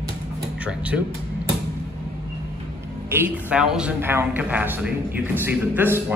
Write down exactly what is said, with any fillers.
Train two. eight thousand pound capacity. You can see that this one